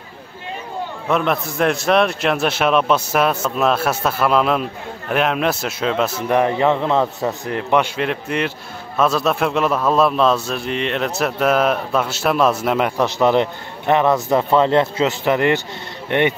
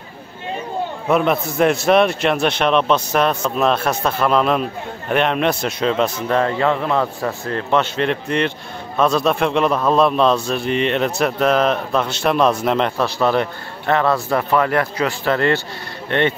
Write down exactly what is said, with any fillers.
Hörmətli izləyicilər, Gəncə şəhər Abbasi adına xəstəxananın reanimasiya şöbəsində yanğın hadisəsi baş veribdir. Hazırda Fövqəladə Hallar Nazirliyi, eləcə də Daxili İşlər Nazirliyinin əməkdaşları ərazidə fəaliyyət göstərir.